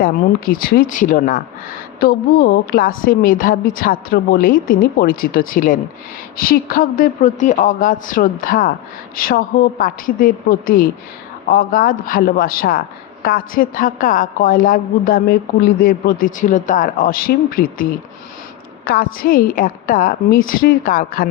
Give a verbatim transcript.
তেমন কিছুই ছিল না। তবুও ক্লাসে মেধাবী ছাত্র বলেই তিনি পরিচিত ছিলেন। শিক্ষকদের প্রতি অগাধ শ্রদ্ধা, সহপাঠীদের প্রতি অগাধ ভালোবাসা, কাছে থাকা কয়লার গুদামের কুলিদের প্রতি ছিল তার অসীম প্রীতি। কাছেই একটা মিছরির কারখানা।